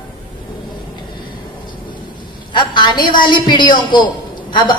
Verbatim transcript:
अब आने वाली पीढ़ियों को अब